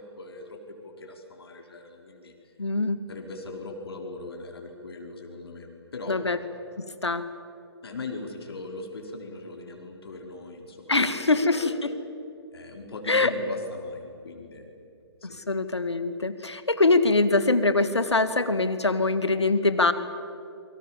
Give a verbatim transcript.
e troppe bocche da sfamare c'erano, quindi Mh. sarebbe stato troppo lavoro per era per quello secondo me. Però Vabbè, ci sta. eh, meglio così ce lo lo spezzatino ce lo teniamo tutto per noi, insomma, perché eh, un po' di vino non guasta mai, quindi sì. Assolutamente. E quindi utilizza sempre questa salsa come, diciamo, ingrediente ba